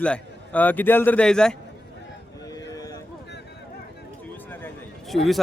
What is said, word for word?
किती आलं तर द्यायचं आहे? चोवीस